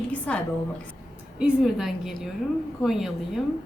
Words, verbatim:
bilgi sahibi olmak istedim. İzmir'den geliyorum. Konyalıyım.